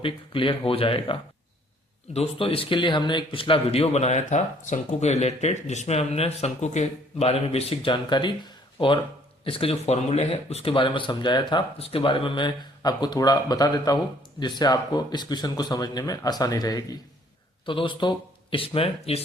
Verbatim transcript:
Topic clear हो जाएगा। दोस्तों इसके लिए हमने एक पिछला वीडियो बनाया था शंकु के रिलेटेड, जिसमें हमने शंकु के बारे में बेसिक जानकारी और इसके जो फॉर्मूले हैं उसके बारे में समझाया था। उसके बारे में मैं आपको थोड़ा बता देता हूँ जिससे आपको इस क्वेश्चन को समझने में आसानी रहेगी। तो दोस्तों इसमें इस